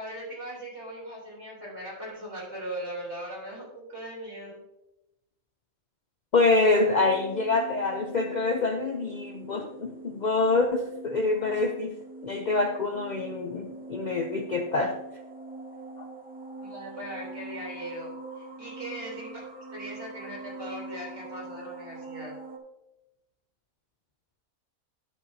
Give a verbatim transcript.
Yo te iba a decir que hoy vas a ser mi enfermera personal, pero la verdad ahora me da un poco de miedo. Pues ahí llégate al centro de salud y vos, vos eh, me decís, y ahí te vacuno y, y me decís qué tal. Bueno, pues a ver qué día llego. ¿Y qué tipo de experiencia tienes en Ecuador de qué pasó de la universidad?